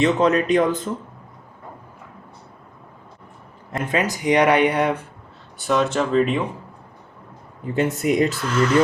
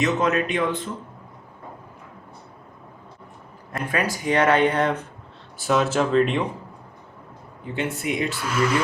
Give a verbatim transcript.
video quality also. And friends, here I have search a video. You can see its video